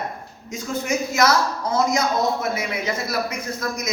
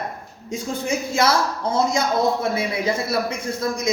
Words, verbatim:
इसको स्विच या ऑन या ऑफ करने में, जैसे ओलंपिक सिस्टम की